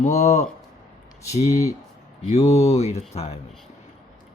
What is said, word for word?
뭐, 지, 유, 이렇다.